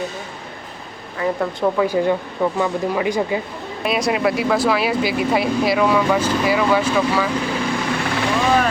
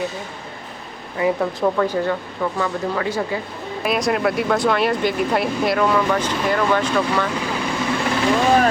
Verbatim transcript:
અહીંયા તમે શોપ છે જો શોપમાં બધું મળી શકે. અહીંયા છે ને બધી બસો અહીંયા જ ભેગી થાય હેરોમાં બસ હેરો બસ સ્ટોપમાં.